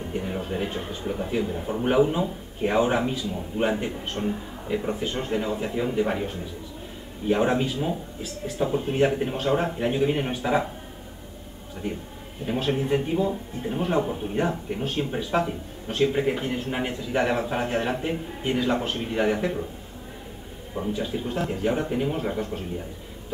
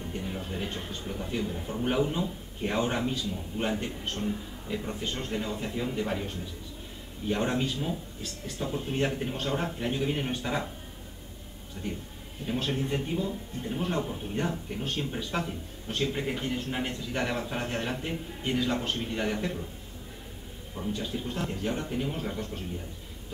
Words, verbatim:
tiene los derechos de explotación de la Fórmula uno, que ahora mismo, durante son eh, procesos de negociación de varios meses. Y ahora mismo, es, esta oportunidad que tenemos ahora, el año que viene no estará. Es decir, tenemos el incentivo y tenemos la oportunidad, que no siempre es fácil. No siempre que tienes una necesidad de avanzar hacia adelante, tienes la posibilidad de hacerlo, por muchas circunstancias. Y ahora tenemos las dos posibilidades.